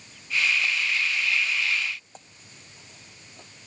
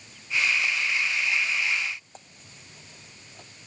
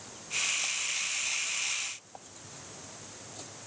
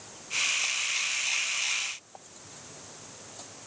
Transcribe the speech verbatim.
(no speech)